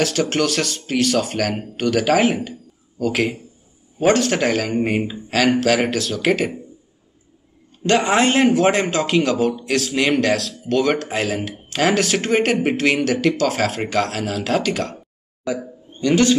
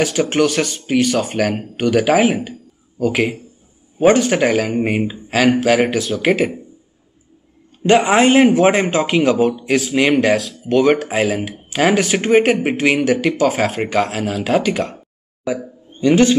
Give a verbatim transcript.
as the closest piece of land to that island. Okay, what is that island named and where it is located? The island what I am talking about is named as Bouvet Island and is situated between the tip of Africa and Antarctica. But in this